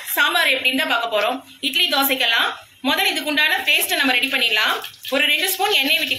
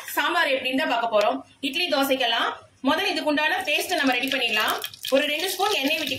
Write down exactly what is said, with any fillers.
சாம்பார் எப்படின்னு தான் பார்க்க போறோம். இட்லி தோசைக்கெல்லாம் முதல்ல இதுக்கு உண்டான பேஸ்ட் நம்ம ரெடி பண்ணிடலாம். ஒரு ரெண்டு ஸ்பூன் எண்ணெய் விட்டு